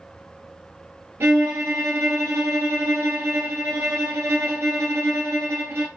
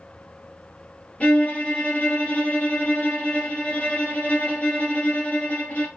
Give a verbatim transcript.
(no speech)